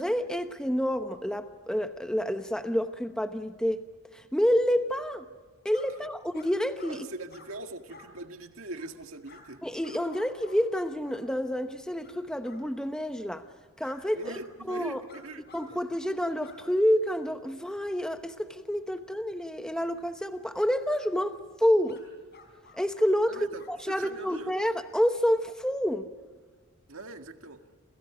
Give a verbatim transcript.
être énorme, la, euh, la, la, leur culpabilité. Mais elle ne l'est pas. Elle l'est pas. On dirait qu'ils... C'est la différence entre culpabilité et responsabilité. Mais on dirait qu'ils vivent dans, une, dans un, tu sais, les trucs là de boule de neige là. Qu'en fait, ils sont, ils sont protégés dans leur truc. Leur... Est-ce que Kate Middleton, elle, est, elle a le cancer ou pas? Honnêtement, je m'en fous. Est-ce que l'autre, il est proche avec son père? On s'en fout. Ouais, exactement.